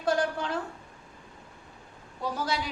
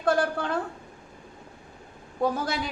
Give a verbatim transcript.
colour कौन pomegranate